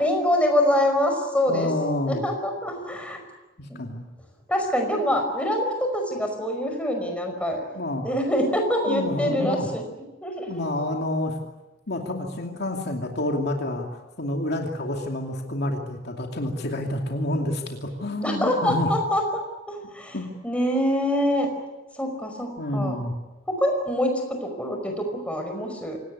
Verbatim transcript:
リンゴでございます。そうです。確かに、でもまあ、裏の人たちがそういうふうになんかまあ、言ってるらしい。まあ、あの、まあ、多分新幹線が通るまでは、その裏に鹿児島も含まれていただけの違いだと思うんですけど。ねえ、そっかそっか。他に思いつくところってどこかあります？